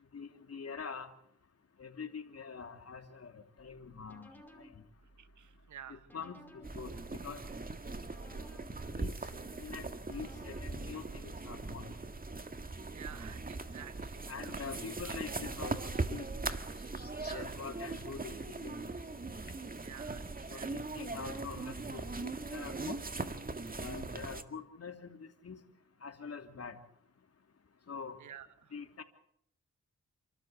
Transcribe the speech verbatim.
the in the era, everything uh, has a time uh, line. Yeah. This comes, this goes. It's not this internet keeps every new things are falling, Yeah, exactly. and uh, people like this also. That's what I'm doing. Yeah, The new things also has good. There are good, uh, there are goodness in these things as well as bad. So yeah, the time